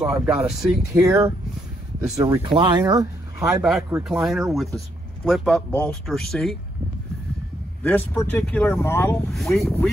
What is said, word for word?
So I've got a seat here. This is a recliner, high back recliner with a flip up bolster seat. This particular model, we, we